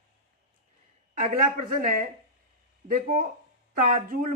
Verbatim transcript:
अगला प्रश्न है, देखो ताजुल